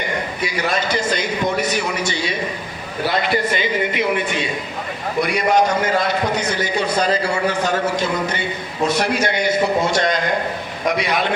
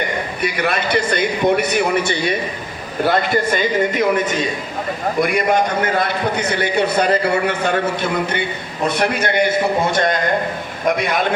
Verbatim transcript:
एक राष्ट्रीय शहीद पॉलिसी होनी चाहिए, राष्ट्रीय शहीद नीति होनी चाहिए। और ये बात हमने राष्ट्रपति से लेकर सारे गवर्नर, सारे मुख्यमंत्री और सभी जगह इसको पहुंचाया है। अभी हाल में